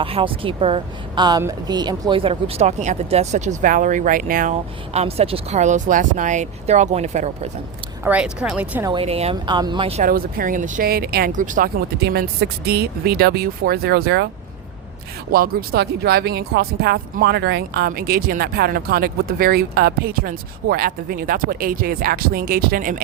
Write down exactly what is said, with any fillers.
a housekeeper, um, the employees that are group stalking at the desk, such as Valerie right now, um, such as Carlos last night, they're all going to federal prison. All right, it's currently ten oh eight a.m. Um, my shadow is appearing in the shade, and group stalking with the demon six D V W four hundred. While group stalking, driving, and crossing path monitoring, um, engaging in that pattern of conduct with the very uh, patrons who are at the venue. That's what A J is actually engaged in.